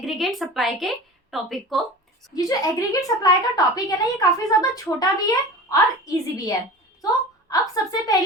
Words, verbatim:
Aggregate supply के topic को। ये जो एग्रीगेट सप्लाई का टॉपिक है ना, ये काफी ज्यादा छोटा भी है और इजी भी है। तो अब सबसे पहले